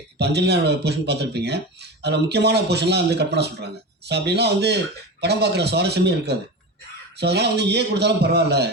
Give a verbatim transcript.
இப்போ அஞ்சலியோட போர்ஷன் பார்த்துருப்பீங்க, அதில் முக்கியமான போர்ஷன்லாம் வந்து கட் பண்ண சொல்கிறாங்க. ஸோ அப்படின்னா வந்து படம் பார்க்குற சுவாரஸ்யமே இருக்காது. ஸோ அதனால் வந்து ஏ கொடுத்தாலும் பரவாயில்ல,